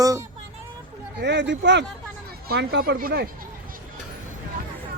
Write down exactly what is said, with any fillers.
ए दीपक पान कापड कुठे आहे?